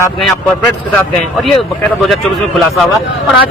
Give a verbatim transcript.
साथ गए, आप कॉर्पोरेट के साथ गए और ये बकायदा दो हजार चौबीस में खुलासा हुआ और आज